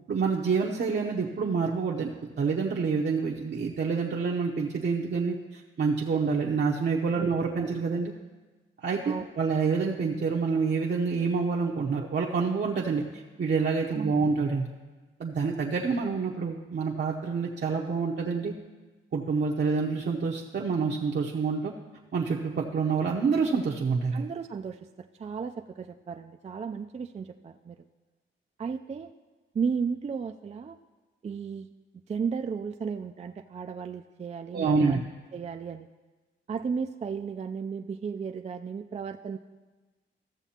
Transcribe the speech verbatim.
ఇప్పుడు మన జీవనశైలి అనేది ఎప్పుడు మారిపోకూడదండి. తల్లిదండ్రులు ఏ విధంగా పెంచింది ఈ తల్లిదండ్రులను మనం పెంచేది ఎందుకని మంచిగా ఉండాలి. నాశనం అయిపోవాలని ఎవరు పెంచరు కదండీ! అయితే అవును. వాళ్ళు ఏ విధంగా పెంచారు, మనం ఏ విధంగా ఏమవ్వాలనుకుంటున్నారు. వాళ్ళకి అనుభవం ఉంటదండి. వీడు ఎలాగైతే హ్మ్. బావుంటాడని. దానికి తగ్గట్టుగా మనం ఉన్నప్పుడు మన పాత్ర అనేది చాలా బావుంటదండి. కుటుంబాలు, తల్లిదండ్రులు సంతోషిస్తారు. మనం సంతోషంగా ఉంటాం. మన చుట్టుపక్కల ఉన్నవాళ్ళు అందరూ సంతోషంగా ఉంటారండి. అందరూ సంతోషిస్తారు. చాలా చక్కగా చెప్పారండి. చాలా మంచి విషయం చెప్పారు మీరు. అయితే మీ ఇంట్లో అసలా ఈ జెండర్ రోల్స్ అనేవుంటాయి. అంటే ఆడవాళ్ళు ఇది చేయాలి, మగవాళ్ళు అవునండి. ఇది చేయాలి అని. అది మీ స్టైల్‌ని గాని, మీ బిహేవియర్ గాని, మీ ప్రవర్తన